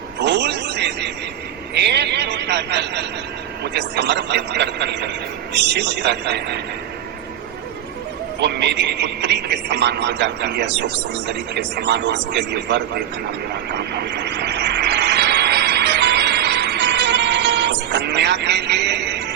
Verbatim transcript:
भूल से एक लोटा जल मुझे समर्पित करती शिव कहते हैं, वो मेरी पुत्री के समान हो जाती है, सुख सुंदरी के समान। उसके लिए वर देखना मेरा काम होता है। उस कन्या के लिए